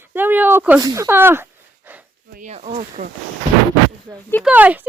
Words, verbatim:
Дай моє око. А. Твоє око. Тікай.